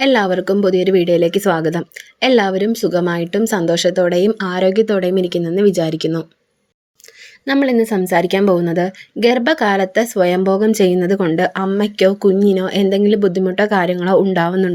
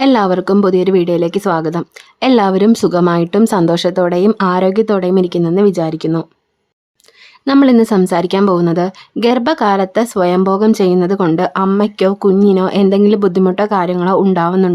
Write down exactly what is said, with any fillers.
എല്ലാവർക്കും പുതിയൊരു വീഡിയോയിലേക്ക് സ്വാഗതം. എല്ലാവരും സുഖമായിട്ടും സന്തോഷത്തോടെയും ആരോഗ്യത്തോടെയും ഇരിക്കുന്നെന്ന് വിചാരിക്കുന്നു. നമ്മൾ ഇന്ന് സംസാരിക്കാൻ പോകുന്നത് ഗർഭകാലത്ത് സ്വയംഭോഗം ചെയ്യുന്നത് കൊണ്ട് അമ്മയ്ക്കോ കുഞ്ഞിനോ എന്തെങ്കിലും ബുദ്ധിമുട്ടോ കാര്യങ്ങളോ ഉണ്ടാവുന്നുണ്ടോ